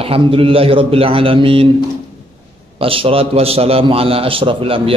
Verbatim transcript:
Alhamdulillahi rabbil alamin. Wassalatu wassalamu ala asyrafil anbiya